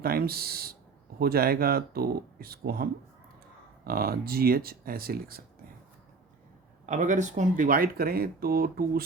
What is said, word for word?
Times हो जाएगा तो इसको हम जी एच ऐसे लिख सकते हैं। अब अगर इसको हम डिवाइड करें तो टू